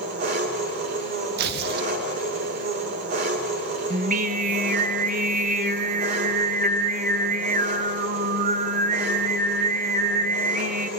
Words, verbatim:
(no speech)